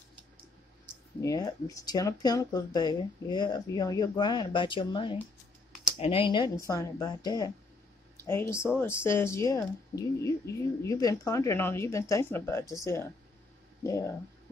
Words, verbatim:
Yeah, it's Ten of Pentacles, baby. Yeah, you know, you're grind about your money. And ain't nothing funny about that. Eight of Swords says, yeah, you, you, you, you've been pondering on it. You've been thinking about this, yeah. Yeah.